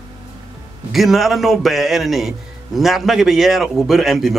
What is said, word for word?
Ginala no be enemy, not make a year or M P.